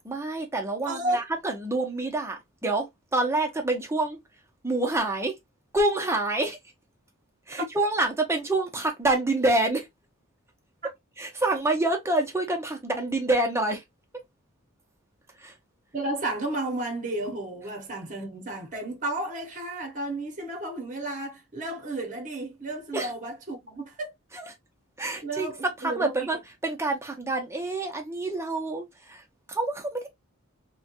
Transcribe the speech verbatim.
ไม่ แต่ระเวอังนะ อ ถ้าเกิดรวมมิตรอะ เดี๋ยว ตอนแรกจะเป็นช่วงหมูหาย กุ้งหาย ช่วงหลังจะเป็นช่วงผลักดันดินแดน สั่งมาเยอะเกิน ช่วยกันผลักดันดินแดนหน่อย คือเราสั่งข้าวเมามันดิ โอ้โฮ แบบสั่ง สั่ง สั่งเต็มโต๊ะเลยค่ะ ตอนนี้ใช่ไหม พอถึงเวลาเริ่มอืดแล้วดิ เริ่ม slow วัตถุ เริจ่ริง มสักอพืักดแบแล้บวเป็นดิ ว่า เป็นการผลักดัน เอ๊ะ อันนี้เรา เขาว่าเขาไม่ได้